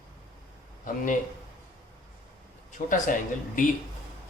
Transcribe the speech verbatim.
हमने छोटा सा एंगल डी